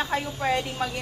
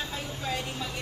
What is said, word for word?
Kayo pwedeng mag